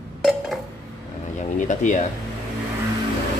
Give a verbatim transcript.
Nah, yang ini tadi ya.